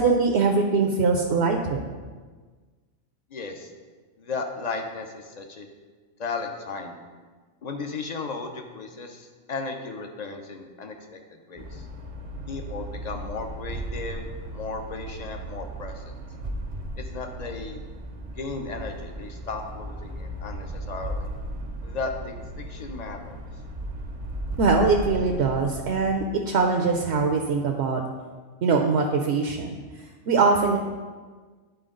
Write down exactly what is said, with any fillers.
Suddenly everything feels lighter. Yes, that lightness is such a telling sign. When decision load decreases, energy returns in unexpected ways. People become more creative, more patient, more present. It's not they gain energy, they stop losing it unnecessarily. That distinction matters. Well, it really does, and it challenges how we think about, you know, motivation. We often